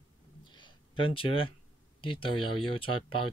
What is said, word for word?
跟住呢，呢度又要再爆